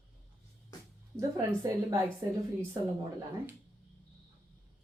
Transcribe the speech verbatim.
ഇത് ഫ്രണ്ട് സൈഡിൽ ബാക്ക് സൈഡിൽ ഫ്ലീറ്റ്സ് ഉള്ള മോഡലാണ്.